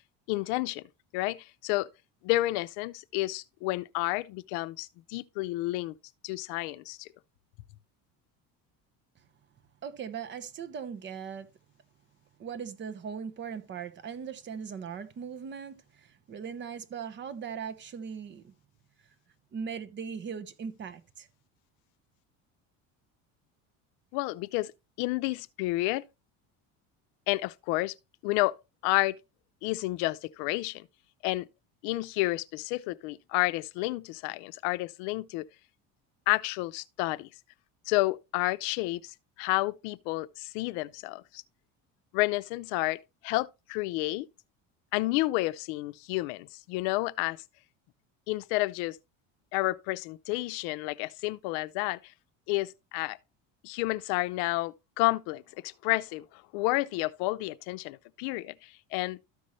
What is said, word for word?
intention, right? So the Renaissance is when art becomes deeply linked to science too. Okay, but I still don't get what is the whole important part. I understand it's an art movement, really nice, but how that actually made the huge impact. Well, because in this period, and of course, we know art isn't just decoration. And in here specifically, art is linked to science, art is linked to actual studies. So art shapes how people see themselves. Renaissance art helped create a new way of seeing humans, you know, as instead of just a representation like as simple as that, is uh, humans are now complex, expressive, worthy of all the attention of a period. And